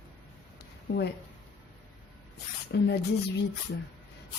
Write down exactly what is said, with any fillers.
Ouais. On a dix-huit.